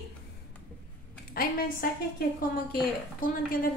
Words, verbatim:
Hay mensajes que es como que tú no entiendes